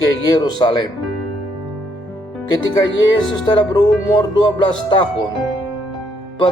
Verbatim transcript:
ke Yerusalem. Ketika Yesus telah berumur dua belas tahun,